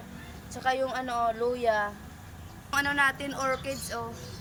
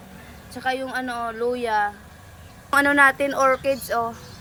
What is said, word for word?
Tsaka yung ano, luya. Ano natin, orchids, oh.